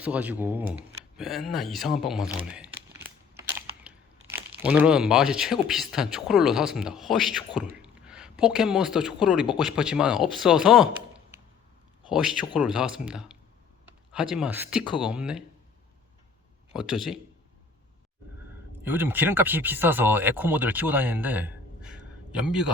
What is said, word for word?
써가지고 맨날 이상한 빵만 사오네. 오늘은 맛이 최고 비슷한 초코롤로 사왔습니다. 허쉬 초코롤. 포켓몬스터 초코롤이 먹고 싶었지만 없어서 허쉬 초코롤을 사왔습니다. 하지만 스티커가 없네. 어쩌지? 요즘 기름값이 비싸서 에코모드를 키고 다니는데 연비가